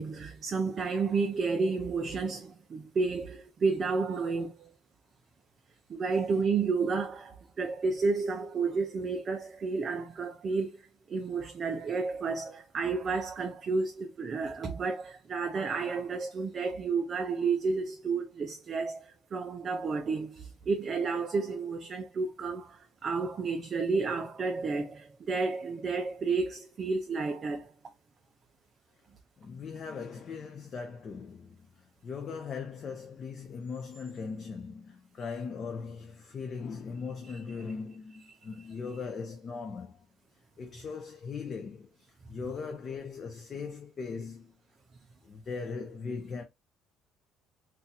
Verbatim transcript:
Sometimes we carry emotions, pain without knowing. By doing yoga practices, some poses make us feel uncomfortable, feel emotional. At first, I was confused, uh, but rather I understood that yoga releases stored stress from the body. It allows its emotion to come out naturally. After that, that that breaks feels lighter. We have experienced that too. Yoga helps us release emotional tension. Crying or feelings emotional during yoga is normal. It shows healing. Yoga creates a safe space there we can